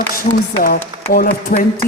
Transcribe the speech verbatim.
All of twenty